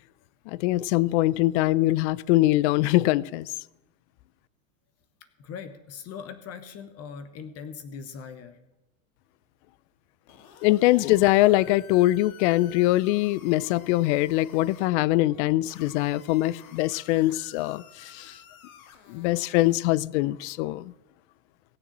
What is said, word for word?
I think at some point in time you'll have to kneel down and confess. Great. Slow attraction or intense desire? Intense desire, like I told you, can really mess up your head. Like, what if I have an intense desire for my f- best friend's uh, best friend's husband? So